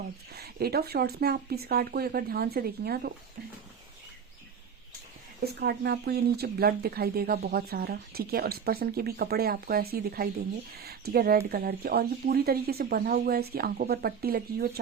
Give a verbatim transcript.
Eight of shorts में आप इस कार्ड को अगर ध्यान से देखेंगे ना तो इस कार्ड में आपको ये नीचे ब्लड दिखाई देगा बहुत सारा, ठीक है। और इस पर्सन के भी कपड़े आपको ऐसे ही दिखाई देंगे, ठीक है, रेड कलर के। और ये पूरी तरीके से बंधा हुआ है, इसकी आंखों पर पट्टी लगी हुई है,